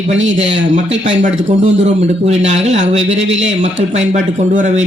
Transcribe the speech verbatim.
பண்ணி இதை மக்கள் பயன்பாட்டுக்கு கொண்டு வந்துடும் என்று கூறினார்கள். ஆகவே விரைவிலே மக்கள் பயன்பாட்டு கொண்டு வர வேண்டும்.